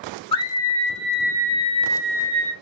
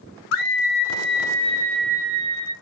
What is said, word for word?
(no speech)